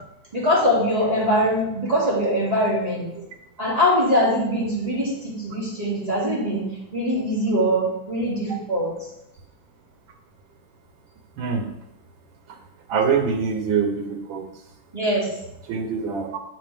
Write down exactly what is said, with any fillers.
because of your environment, because of your environment. And how easy has it been to really stick to these changes? Has it been really easy or really difficult? Hmm. Has it been easy or difficult? Yes. Changes are.